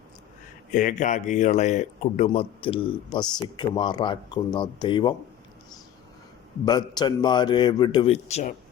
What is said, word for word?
ഏകാകികളെ കുടുംബത്തിൽ വസിക്കുമാറാക്കുന്ന ദൈവം ബദ്ധന്മാരെ വിടുവിച്ച്